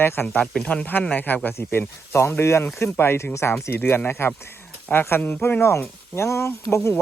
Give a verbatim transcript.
แต่ขันตัดเป็นท่อนๆนะครับก็สิเป็นสองเดือนขึ้นไปถึง สามถึงสี่ เดือนนะครับอ่าคันพ่อพี่น้องยังบ่ฮู้